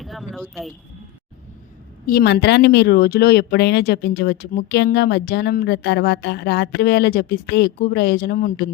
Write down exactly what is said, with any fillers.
అమలవుతాయి. ఈ మంత్రాన్ని మీరు రోజులో ఎప్పుడైనా జపించవచ్చు. ముఖ్యంగా మధ్యాహ్నం తర్వాత రాత్రి వేళ జపిస్తే ఎక్కువ ప్రయోజనం ఉంటుంది.